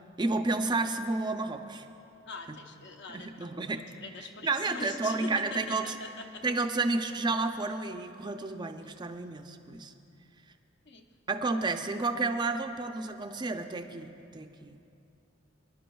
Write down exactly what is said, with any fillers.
E vou pensar se vou a Marrocos. Ah, tens, olha, então, prendas por não, isso. Não, estou a brincar, eu tenho outros, tenho outros amigos que já lá foram e, e correu tudo bem e gostaram imenso, por isso. Sim. Acontece, em qualquer lado pode-nos acontecer, até aqui, até aqui.